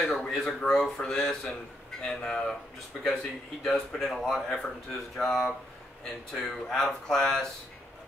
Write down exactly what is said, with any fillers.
There is a grow for this, and and uh, just because he, he does put in a lot of effort into his job, and to out of class